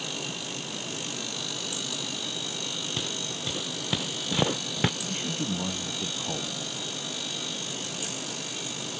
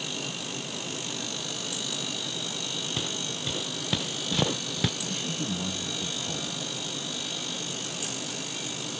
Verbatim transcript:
It should be more like a cold.